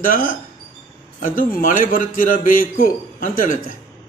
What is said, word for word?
ಅದು ಮಳೆ ಬರುತ್ತಿರಬೇಕು ಅಂತ ಹೇಳುತ್ತೆ.